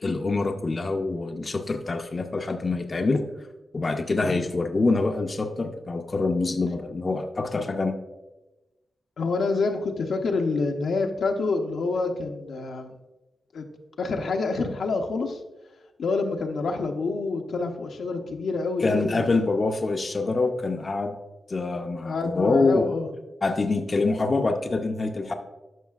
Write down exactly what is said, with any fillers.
الأمراء كلها والشابتر بتاع الخلافة لحد ما يتعمل. وبعد كده هيورونا بقى الشابتر بتاع القارة المظلمة ده اللي هو أكتر حاجة. هو انا زي ما كنت فاكر النهايه بتاعته اللي هو كان آه، اخر حاجه اخر حلقه خالص، اللي هو لما كان راح لابوه وطلع فوق الشجره الكبيره قوي كان دي. قابل باباه فوق الشجرة وكان قاعد آه، مع قعد باباه معاه اه وقاعدين يتكلموا حبة وبعد كده دي نهاية الحلقة.